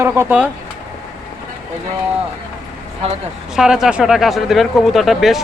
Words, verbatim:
কত? সাড়ে চারশো টাকা আসলে দেবেন। কবুতরটা বেশ